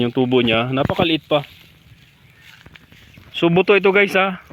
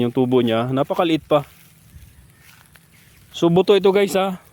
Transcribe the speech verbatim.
Yung tubo niya, napakaliit pa. Subo to ito guys ha.